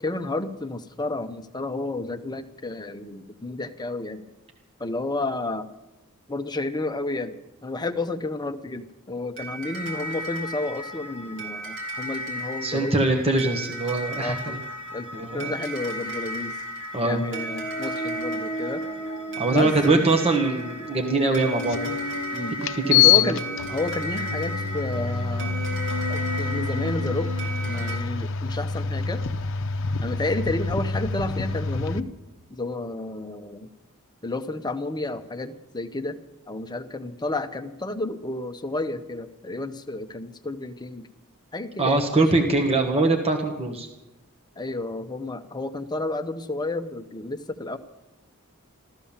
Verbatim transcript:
كيفن هارت مسخرة مسخرة، هو وزاك بلاك آه، الاتنين ضحك أوي يعني. فاللي هو برضه شايلينه أوي يعني. أنا بحب أصلا كيفن هارت جدا. هو كان عاملين إن هما فيلم سوا أصلا، آه، هما الاتنين هو وذا روك. سنترال انتليجنس اللي هو اه الفيلم ده حلو برضه، لذيذ يعني، اه مضحك برضه كده. عامة هو كان بس دويتو اصلا جامدين قوي مع بعض، مم. في في بس هو كيمستري. كان هو كان ليه حاجات في من زمان ذا روك يعني مش أحسن حاجة. أنا متهيألي تقريبا أول حاجة طلع فيها كان ذا مامي، ذا اللي هو فيلم بتاع موميا أو حاجات زي كده، أو مش عارف كان طالع كان طالع دور صغير كده تقريبا، س- كان سكوربين كينج حاجة كده اه يعني. سكوربين كينج، لا هو ده بتاع توم كروز. أيوه هما هو كان طالع بقى دور صغير لسه في الأول.